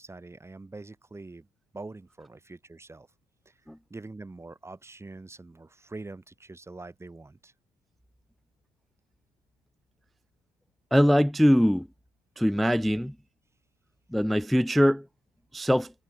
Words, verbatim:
study, I am basically voting for my future self, giving them more options and more freedom to choose the life they want. I like to to imagine that my future self